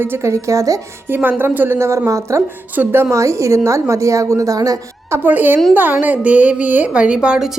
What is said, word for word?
കഴിക്കാതെ ഈ മന്ത്രം ചൊല്ലുന്നവർ മാത്രം ശുദ്ധമായി ഇരുന്നാൽ മതിയാകുന്നതാണ്. അപ്പോൾ എന്താണ് ദേവിയെ വഴിപാട്